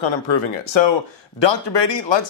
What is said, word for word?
on improving it. So, Doctor Beatty, let's